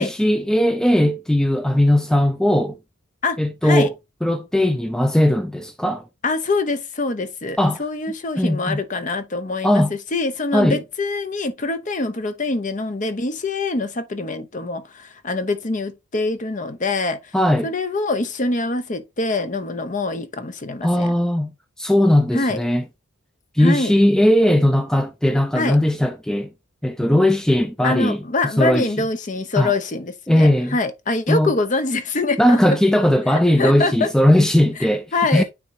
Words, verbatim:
シーエーエー っていうアミノ酸を、あ、えっはい。と、プロテインに混ぜるんですか？あ、そうです、そうです。あ、そういう商品もあうんうん。るかなと思いますあ、し、そのはい。別にプロテインはプロテインで飲んで、ビーシーエーエー のサプリメントもあの別に売っているので、はい。それを一緒に合わせて飲むのもいいかもしれません。ああ、そうなんではい。すね。はい。ビーシーエーエー の中ってなんかはい。何でしたっけ？えっと、ロイシン、バあの、リン、イバ、ソバリン、ロロイシン。イシン、イソロイあ、シンですね。ええはい。あ、よくごの、存知ですね。なんか聞いたことバリン、ロイシン、イソロイシンって、はい。